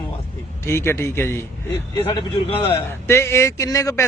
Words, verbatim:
ਵਾਸਤੇ। ਠੀਕ ਹੈ ਠੀਕ ਹੈ ਜੀ। ਇਹ ਸਾਡੇ ਬਜ਼ੁਰਗਾਂ ਦਾ ਹੈ। ਤੇ ਇਹ ਕਿੰਨੇ ਕੁ